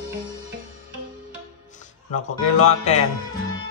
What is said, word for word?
Nó có cái loa kèn